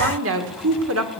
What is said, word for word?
Dank, goed gedaan.